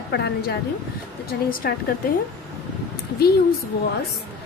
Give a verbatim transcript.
पढ़ाने जा रही हूँ। तो चलिए स्टार्ट करते हैं। We use was